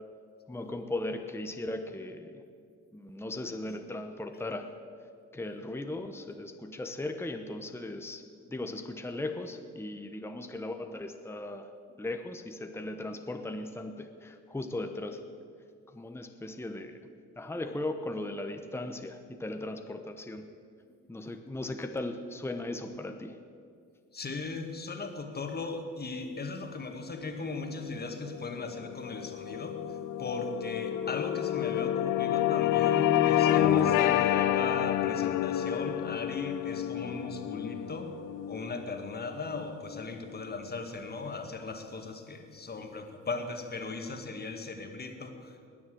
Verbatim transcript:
como con poder que hiciera que, no sé, se teletransportara. Que el ruido se escucha cerca y entonces, digo, se escucha lejos y digamos que el avatar está lejos y se teletransporta al instante, justo detrás. Como una especie de, ajá, de juego con lo de la distancia y teletransportación. No sé, no sé qué tal suena eso para ti. Sí, suena cotorro y eso es lo que me gusta, que hay como muchas ideas que se pueden hacer con el sonido, porque algo que se me había ocurrido también es que no sé, la presentación, Ari es como un musculito o una carnada o pues alguien que puede lanzarse, ¿no? A hacer las cosas que son preocupantes, pero Isa sería el cerebrito.